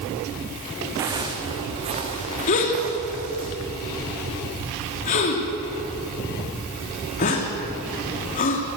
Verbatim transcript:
(no speech)